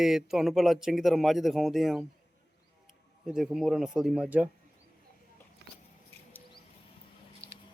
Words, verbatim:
ਤੇ ਤੁਹਾਨੂੰ ਪਹਿਲਾਂ ਚੰਗੀ ਤਰ੍ਹਾਂ ਮੱਝ ਦਿਖਾਉਂਦੇ ਆ। ਇਹ ਦੇਖੋ ਮੋਹਰਾ ਨਸਲ ਦੀ ਮੱਝ ਆ।